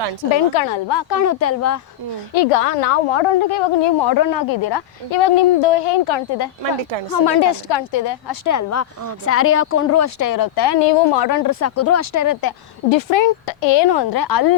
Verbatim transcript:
Bend ಕಾಣಲ್ವಾ? ಕಾಣುತ್ತೆ ಅಲ್ವಾ? ಈಗ ನಾವು ಮಾಡರ್ನ್ ಗೆ ಇವಾಗ ನೀವು ಮಾಡರ್ನ್ ಆಗಿದ್ದೀರಾ, ಇವಾಗ ನಿಮ್ದು ಏನ್ ಕಾಣ್ತಿದೆ? ಮಂಡಿ ಎಷ್ಟು ಕಾಣ್ತಿದೆ ಅಷ್ಟೇ ಅಲ್ವಾ? ಸ್ಯಾರಿ ಹಾಕೊಂಡ್ರು ಅಷ್ಟೇ ಇರುತ್ತೆ, ನೀವು ಮಾಡರ್ನ್ ಡ್ರೆಸ್ ಹಾಕಿದ್ರು ಅಷ್ಟೇ ಇರುತ್ತೆ. ಡಿಫ್ರೆಂಟ್ ಏನು ಅಂದ್ರೆ ಅಲ್ಲಿ